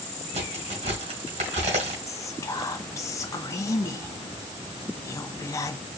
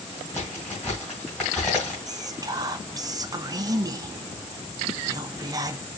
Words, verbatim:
Stop screaming. No blood